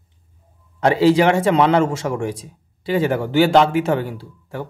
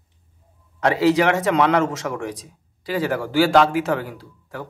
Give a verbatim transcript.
আর এই জায়গাটা হচ্ছে মান্নার উপসাগর রয়েছে। ঠিক আছে, দেখো দুইয়ের দাগ দিতে হবে কিন্তু। দেখো